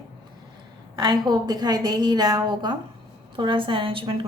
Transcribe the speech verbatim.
I hope दिखाई दे ही रहा होगा, थोड़ा सा अरेंजमेंट